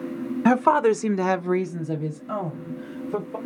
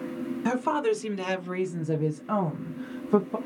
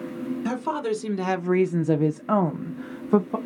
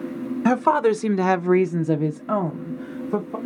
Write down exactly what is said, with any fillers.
Her father seemed to have reasons of his own for